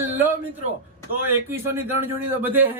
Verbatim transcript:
hello મિત્રો, તો એકવીસો ની ત્રણ જોડી તો બધે